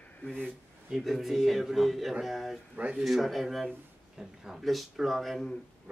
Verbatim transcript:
Really, really, really, and uh, you short and run, restaurant and